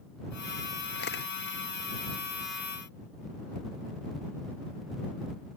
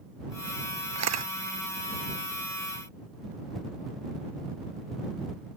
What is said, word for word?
(no speech)